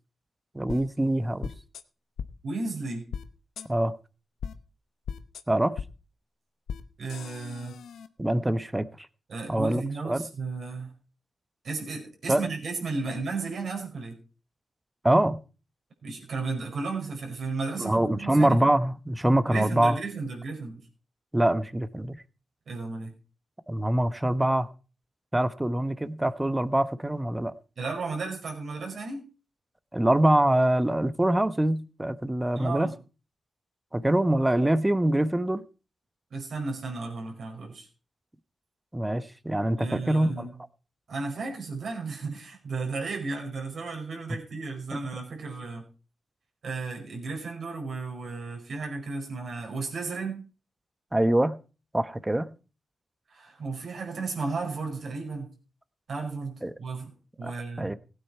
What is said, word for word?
ويزلي هاوس. ويزلي. اه تعرفش؟ آه... يبقى انت مش فاكر. آه... اقول لك ويزلي سؤال. هاوس. آه... اسم اسم سؤال. اسم المنزل يعني قصدك ولا ايه؟ اه مش كانوا بيد- كلهم في في ما المدرسة هو كلهم مش هم ازاي؟ أربعة، مش هم كانوا جريفندور أربعة. جريفندور جريفندور. لا مش جريفندور. ايه ده امال ايه؟ ما هم مش أربعة. تعرف تقولهم لي كده؟ تعرف تقول الأربعة فاكرهم ولا لأ؟ الاربع مدارس بتاعت المدرسة يعني؟ الأربع آه، الفور هاوسز بتاعت المدرسة. اه فاكرهم ولا اللي هي فيهم جريفندور؟ استنى استنى اقولهم لك، انا ما تقولش. ماشي، يعني أنت فاكرهم ولا آه... لأ؟ انا فاكر صدقني. ده ده عيب يعني، ده انا سامع الفيلم ده كتير. استنى انا فاكر. آه... جريفندور و... وفي حاجة كده اسمها وسليزرين. أيوه صح كده. وفي حاجة تانية اسمها هارفارد تقريبا. هارفارد و... و... أيوه